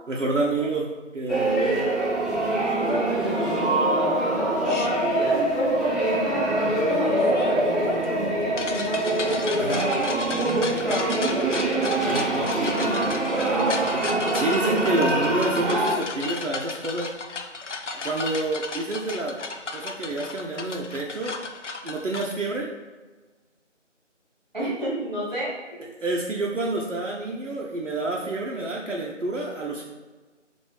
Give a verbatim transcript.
Mejor domingo que sí, dicen que los niños son susceptibles a esas cosas. Cuando dices de la cosa que llegaste cambiando en el techo, ¿no tenías fiebre? No sé. Es que yo cuando estaba niño y me daba fiebre, me daba calentura, a los